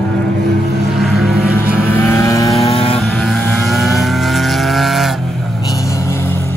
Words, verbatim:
(no speech)